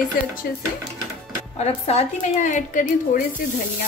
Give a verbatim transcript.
इसे अच्छे से। और अब साथ ही मैं यहाँ ऐड कर रही हूँ थोड़ी सी धनिया